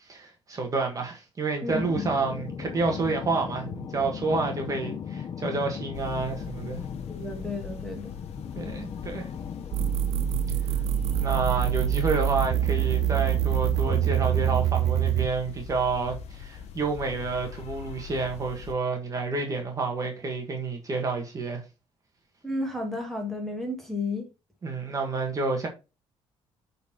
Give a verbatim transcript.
手段吧，因为你在路上肯定要说点话嘛，只要说话就会交交心啊什么的。对的，对的，对的。对对。那有机会的话，可以再多多介绍介绍法国那边比较优美的徒步路线，或者说你来瑞典的话，我也可以给你介绍一些。嗯，好的好的，没问题。嗯，那我们就下。